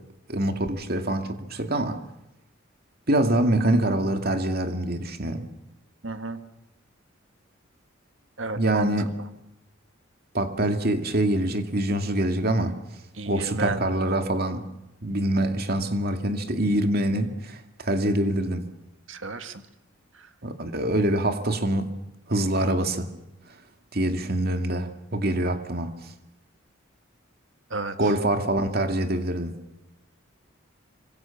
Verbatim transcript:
e, motor güçleri falan çok yüksek ama biraz daha mekanik arabaları tercih ederdim diye düşünüyorum. Hı hı. Evet, Yani mantıklı. bak belki şey gelecek, vizyonsuz gelecek ama o İyi yirmi. süperkarlara falan binme şansım varken işte i yirmini tercih edebilirdim. Seversin. Öyle bir hafta sonu hızlı arabası diye düşündüğümde o geliyor aklıma. Evet. Golf R falan tercih edebilirdim.